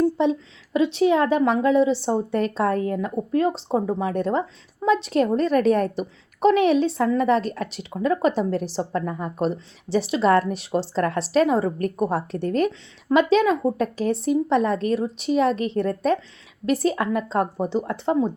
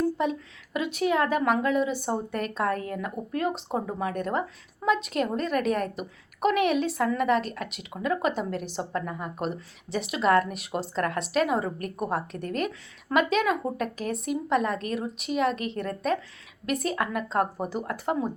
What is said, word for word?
Simple ರುಚಿಯಾದ ಮಂಗಳೂರು ಸೌತೆಕಾಯಿಯನ್ನು ಉಪಯೋಗಿಸ್ಕೊಂಡು ಮಾಡಿರುವ ಮಜ್ಜಿಗೆ ಹುಳಿ ರೆಡಿ ಆಯಿತು. ಕೊನೆಯಲ್ಲಿ ಸಣ್ಣದಾಗಿ ಹಚ್ಚಿಟ್ಕೊಂಡಿರೋ ಕೊತ್ತಂಬರಿ ಸೊಪ್ಪನ್ನು ಹಾಕೋದು. ಜಸ್ಟ್ ಗಾರ್ನಿಷ್ಗೋಸ್ಕರ ಅಷ್ಟೇ ನಾವು ರುಬ್ಲಿಕ್ಕೂ ಹಾಕಿದ್ದೀವಿ. ಮಧ್ಯಾಹ್ನ ಊಟಕ್ಕೆ ಸಿಂಪಲ್ಲಾಗಿ ರುಚಿಯಾಗಿ ಇರುತ್ತೆ. ಬಿಸಿ ಅನ್ನಕ್ಕಾಗ್ಬೋದು ಅಥವಾ ಮುದ್ದೆ